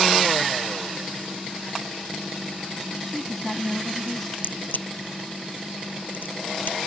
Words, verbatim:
Does that know what it is?